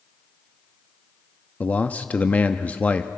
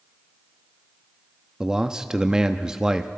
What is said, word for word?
The loss to the man whose life